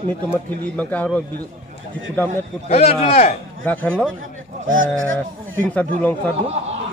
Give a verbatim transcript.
Ni kematili mangkaro bil di kudam et kut dakan lo sing sadu long sadu